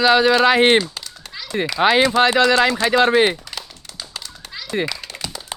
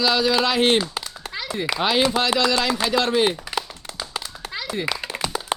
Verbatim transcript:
রাহিম রাহিম ফালাইতে পারলে রাহিম খাইতে পারবে